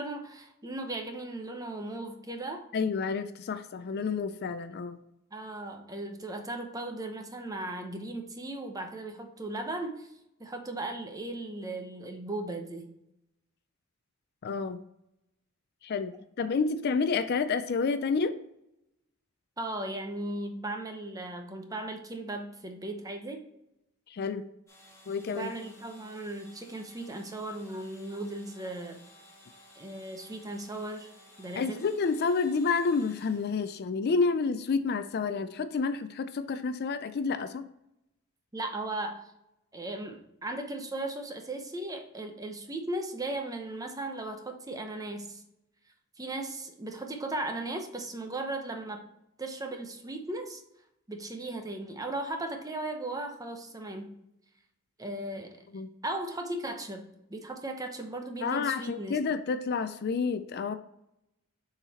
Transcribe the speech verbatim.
لونه بيعجبني ان لونه موف كده. ايوه عرفت، صح صح، لونه موف فعلا اه. اه اللي بتبقى تارو باودر مثلا مع جرين تي، وبعد كده بيحطوا لبن، بيحطوا بقى الايه ال- ال- البوبة دي. اه حلو. طب انتي بتعملي اكلات اسيوية تانية؟ اه يعني بعمل، كنت بعمل كيمباب في البيت عادي. حلو. وايه كمان؟ بعمل طبعا تشيكن سويت اند ساور ونودلز سويت اند ساور، ده لازم. السويت اند ساور دي بقى انا ما بفهملهاش، يعني ليه نعمل السويت مع الساور؟ يعني بتحطي ملح وبتحطي سكر في نفس الوقت؟ اكيد لا، صح؟ لا هو أم، عندك الصويا صوص اساسي، السويتنس جايه من مثلا لو هتحطي اناناس، في ناس بتحطي قطع اناناس بس مجرد لما بتشرب السويتنس بتشيليها تاني، او لو حابه تاكليها وهي جواها خلاص تمام. أه، او تحطي كاتشب، بيتحط فيها كاتشب برضو بيدي اه عشان السويتنس. كده بتطلع سويت اه.